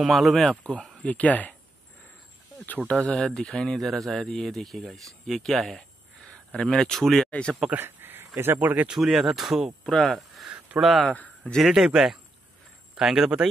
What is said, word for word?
मालूम है आपको ये क्या है? छोटा सा है, दिखाई नहीं दे रहा शायद। ये देखिए गाइस, ये क्या है? अरे मैंने छू लिया, ऐसा पकड़ ऐसा पकड़ के छू लिया था तो पूरा थोड़ा जेली टाइप का है। खाएंगे तो बताइए।